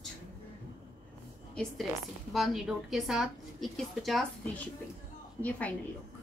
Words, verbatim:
इस तरह से बांधनी डॉट के साथ इक्कीस पचास फ्री शिपिंग। ये फाइनल लुक।